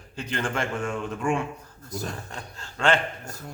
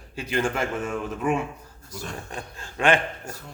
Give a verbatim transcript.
hit you in the back with a with a broom, right?